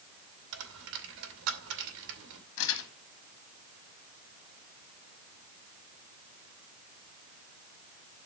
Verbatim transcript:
(no speech)